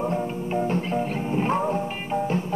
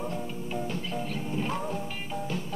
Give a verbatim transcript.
(no speech)